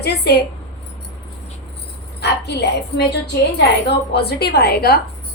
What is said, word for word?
जैसे आपकी लाइफ में जो चेंज आएगा वो पॉजिटिव आएगा,